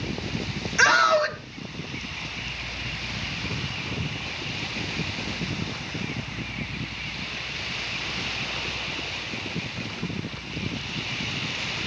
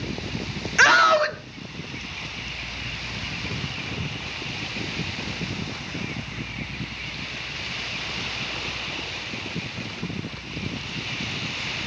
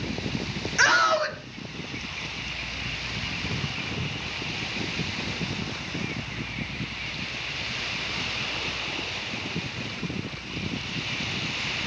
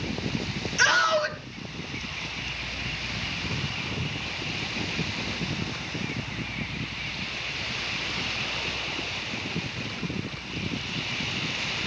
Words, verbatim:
Ow!